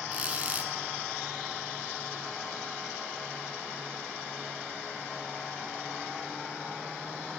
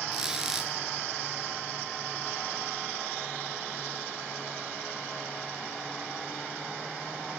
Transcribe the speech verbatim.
(no speech)